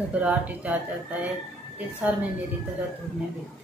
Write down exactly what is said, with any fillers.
घबराहट आ जाता है, सर में मेरी दर्द होने लगती है।